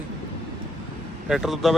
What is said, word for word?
tractor the